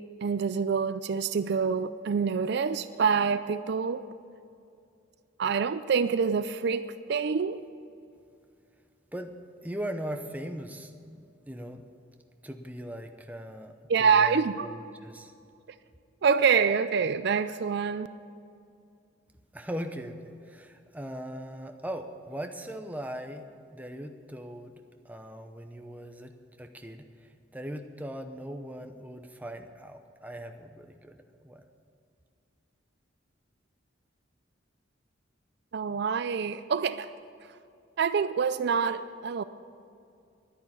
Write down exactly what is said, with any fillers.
invisible just to go unnoticed by people. I don't think it is a freak thing. But you are not famous, you know, to be like, uh, Yeah, I know. just Okay, okay, next one. okay. okay. Uh, oh, what's a lie that you told uh, when you was a, a kid that you thought no one would find out? I have a really good one. A lie. Okay, I think was not a